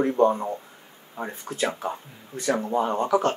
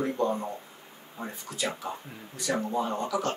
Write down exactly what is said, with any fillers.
リバーのあれ福ちゃんか、うん、福ちゃんがまだ若かっ